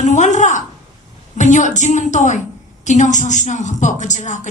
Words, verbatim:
nuan ra banyo jing mentoy kinong song snong hapo kejela